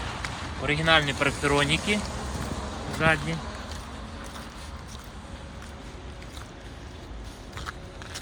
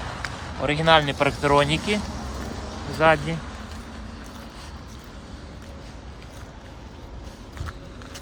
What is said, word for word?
Оригінальні парктроніки задні.